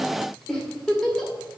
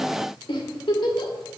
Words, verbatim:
(no speech)